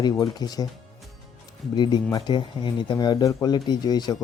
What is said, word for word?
ઓળખી છે બ્રીડિંગ માટે. એની તમે અડર ક્વોલિટી જોઈ શકો.